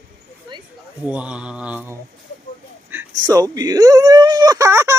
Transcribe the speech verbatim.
Wow, so beautiful.